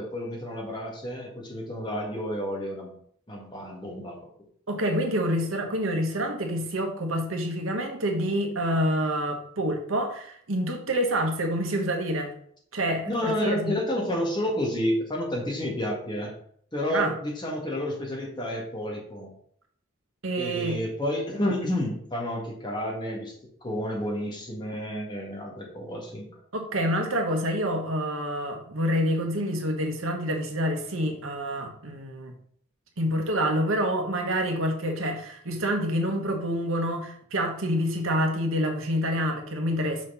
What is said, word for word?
Poi lo mettono alla brace e poi ci mettono d'aglio e olio, una, una, una bomba proprio. Ok, quindi è un ristora- quindi è un ristorante che si occupa specificamente di eh, polpo in tutte le salse, come si usa dire. Cioè, No, no, in in qualsiasi. realtà lo fanno solo così, fanno tantissimi piatti, eh. Però Ah, diciamo che la loro specialità è polipo. e E poi fanno anche carne, bisteccone, buonissime e altre cose. Sì. ok, un'altra cosa, io eh, vorrei dei consigli su dei ristoranti da visitare, sì, eh, mh, in Portogallo, però magari qualche, cioè, ristoranti che non propongono piatti rivisitati della cucina italiana, perché non mi interessa.